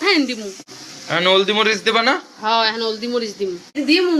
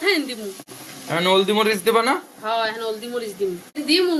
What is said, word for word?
থাইন দিমু এখন হলদি মরিচ দিবা না হ্যাঁ এখন হলদি মরিচ দিমু দিমু